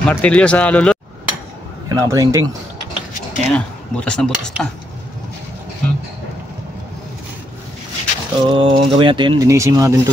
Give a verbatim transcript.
martilyo sa lulot. Yan ang patingting. Yan na, butas na butas na. Hmm. So gawin natin, linisin natin ito.